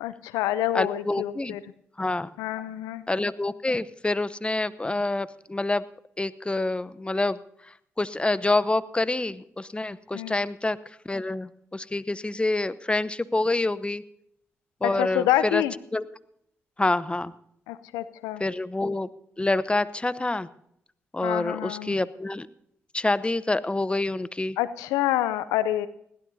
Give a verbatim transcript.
अच्छा, अलग हो गई अलग थी वो होके फिर। हाँ, हाँ, हाँ, अलग होके हाँ। फिर उसने अ, मतलब एक मतलब कुछ अ, जॉब वॉब करी उसने कुछ हुँ। टाइम तक, फिर उसकी किसी से फ्रेंडशिप हो गई होगी अच्छा, और सुधा फिर की? अच्छा लड़का हाँ, हाँ। अच्छा, अच्छा। फिर वो लड़का अच्छा था हाँ, और हाँ, उसकी हाँ। अपना शादी क हो गई उनकी। अच्छा, अरे!